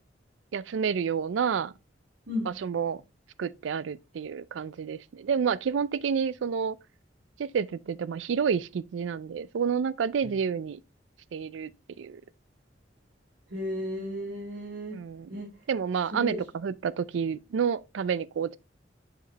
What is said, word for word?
休めるような場うん。所も作ってあるっていう感じですね。で、まあ基本的にその施設って言ってもまあ広い敷地なんで、そこの中で自由にしているっていう。へえ。うん。え、でもまあ雨それ、とか降った時のためにこう